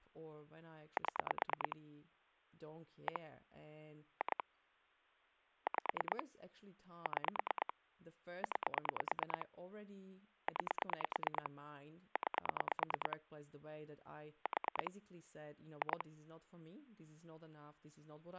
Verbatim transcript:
or when I actually started to really don't care. And it was actually time, the first point was when I already disconnected in my mind uh, from the workplace, the way that I basically said, you know what, this is not for me, this is not enough, this is not what